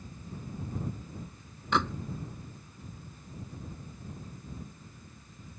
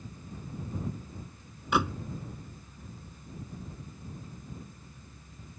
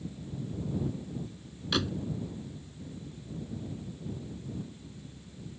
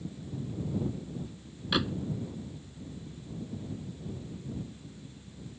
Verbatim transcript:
(no speech)